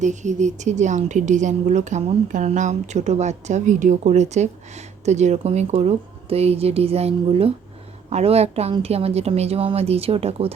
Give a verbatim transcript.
দেখিয়ে দিচ্ছি যে আংটির ডিজাইনগুলো কেমন, কেননা ছোট বাচ্চা ভিডিও করেছে, তো যেরকমই করুক। তো এই যে ডিজাইনগুলো, আরও একটা আংটি আমার যেটা মেজো মামা দিয়েছে, ওটা কোথায়